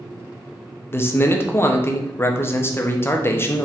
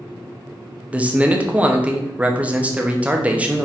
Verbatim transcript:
This minute quantity represents the retardation